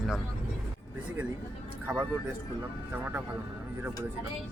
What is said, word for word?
basically খাবারগুলো test করলাম, তেমনটা ভালো না, আমি যেটা বলেছিলাম